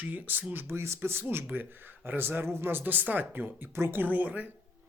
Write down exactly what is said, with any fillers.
служби і спецслужби. Резерву в нас достатньо. І прокурори